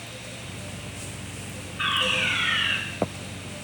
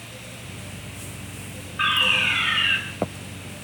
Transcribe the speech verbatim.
(no speech)